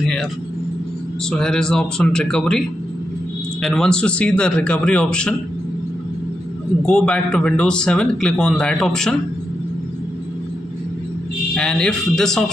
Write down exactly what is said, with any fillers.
here. So here is the option recovery, and once you see the recovery option, go back to Windows seven, click on that option, and if this option